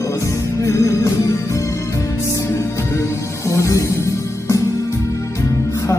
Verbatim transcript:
(no speech)